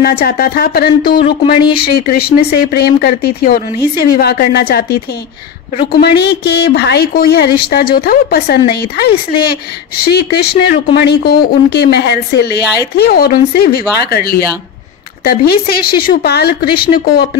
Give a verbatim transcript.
करना चाहता था, परंतु रुक्मणी श्री कृष्ण से प्रेम करती थी और उन्हीं से विवाह करना चाहती थी। रुक्मणी के भाई को यह रिश्ता जो था वो पसंद नहीं था, इसलिए श्री कृष्ण रुक्मणी को उनके महल से ले आए थे और उनसे विवाह कर लिया। तभी से शिशुपाल कृष्ण को अपने